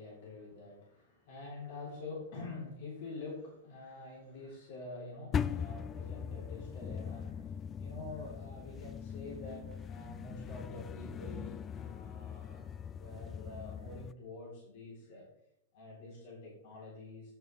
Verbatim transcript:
I agree with that. And also, if we look uh, in this, uh, you know, uh, present digital era, you know, uh, we can say that uh, most of the people uh, were uh, moving towards these uh, uh, digital technologies